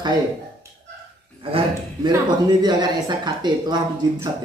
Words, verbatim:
खाए। अगर मेरे पत्नी भी अगर ऐसा खाते तो हम जीत जाते।